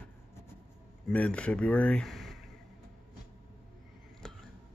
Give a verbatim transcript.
mid-February.